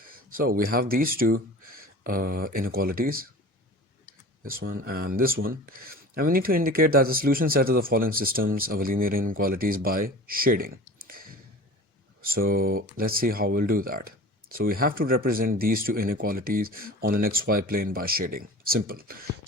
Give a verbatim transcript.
So we have these two uh, inequalities, this one and this one, and we need to indicate that the solution set of the following systems of linear inequalities by shading. So let's see how we'll do that. So we have to represent these two inequalities on an xy plane by shading. Simple.